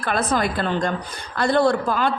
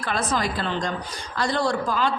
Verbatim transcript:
கலசம் வைக்கணுங்க. அதில் ஒரு பாத்திரம்